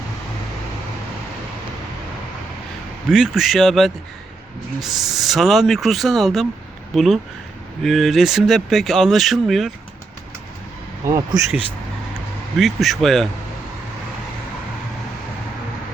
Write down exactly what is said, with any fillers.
Büyükmüş ya, ben sanal Mikros'tan aldım bunu. Ee, resimde pek anlaşılmıyor. Aa, kuş geçti. Büyükmüş bayağı.